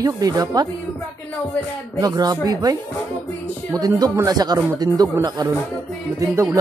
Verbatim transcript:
Yuk di dapat. Lah grabe bay. Mutindog mo na siya karon, mutindog mo na karon. Mutindog